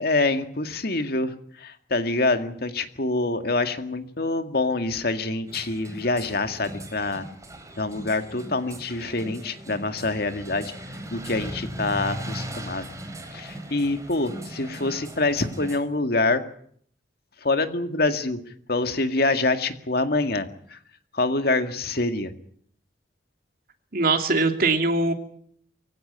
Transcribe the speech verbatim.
É impossível, tá ligado? Então, tipo, eu acho muito bom isso, a gente viajar, sabe, pra, pra um lugar totalmente diferente da nossa realidade do que a gente tá acostumado. E, pô, se fosse pra escolher um lugar fora do Brasil, pra você viajar, tipo, amanhã, qual lugar seria? Nossa, eu tenho.